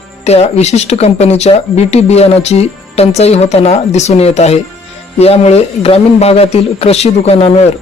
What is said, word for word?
त्या विशिष्ट कंपनीच्या बीटी बियाणाची टंचाई होताना दिसून येत आहे। यामुळे ग्रामीण भागातील कृषी दुकानांवर